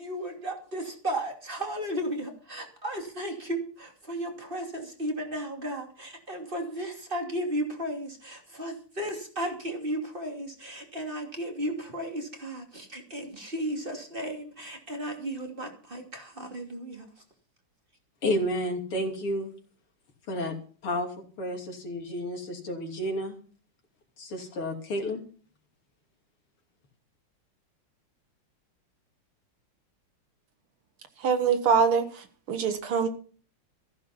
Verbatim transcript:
You will not despise. Hallelujah. I thank you for your presence even now, God. And for this I give you praise. For this I give you praise. And I give you praise, God, in Jesus' name. And I yield my mic. Hallelujah. Amen. Thank you for that powerful prayer, Sister Eugenia, Sister Regina, Sister Caitlin. Heavenly Father, we just come